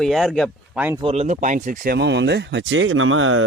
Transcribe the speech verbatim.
air gap point ஃபோர்லேருந்து point six MM வந்து வச்சு நம்ம